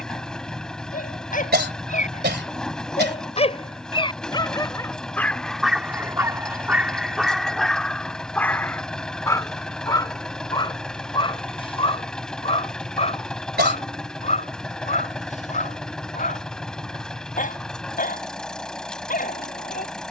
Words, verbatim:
(no speech)